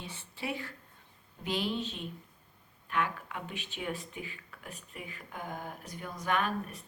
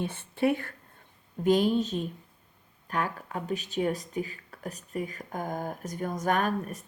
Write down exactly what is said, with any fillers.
z tych więzi, tak, abyście z tych, z tych e, związanych, z